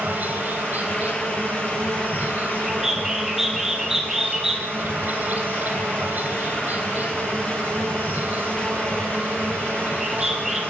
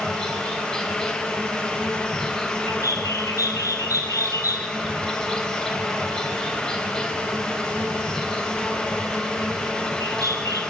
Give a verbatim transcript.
(no speech)